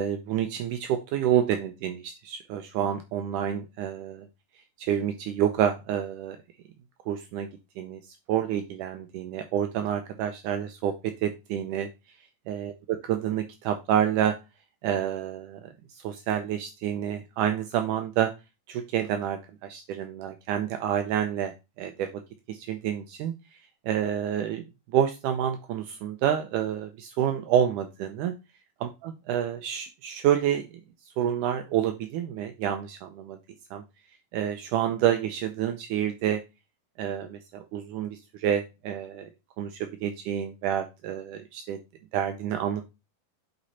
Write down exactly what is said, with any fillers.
Eee, bunun için birçok da yol denediğini, işte, şu şu an online, eee, çevrimiçi yoga, eee, kursuna gittiğini, sporla ilgilendiğini, oradan arkadaşlarla sohbet ettiğini, eee, bakıldığında kitaplarla, eee, sosyalleştiğini, aynı zamanda Türkiye'den arkadaşlarınla, kendi ailenle, eee, de vakit geçirdiğin için, eee, boş zaman konusunda, eee, bir sorun olmadığını ama, eee, ş şöyle sorunlar olabilir mi yanlış anlamadıysam? Eee, şu anda yaşadığın şehirde, eee, mesela uzun bir süre, eee, konuşabileceğin veyahut, eee, işte, d derdini anla